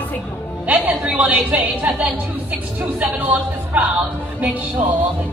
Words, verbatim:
Signal. N ten three one eight H and then two six two seven launch this crowd. Make sure